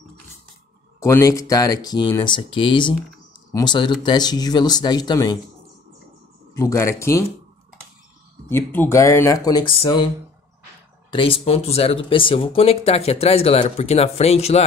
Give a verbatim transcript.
conectar aqui nessa case. Vamos fazer o teste de velocidade também. Plugar aqui e plugar na conexão três ponto zero do P C. Eu vou conectar aqui atrás, galera, porque na frente lá